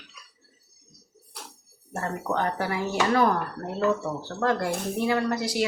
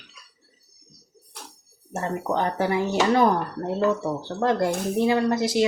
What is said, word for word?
Dami ko ata na ano, nailoto. Sa bagay, hindi naman masisira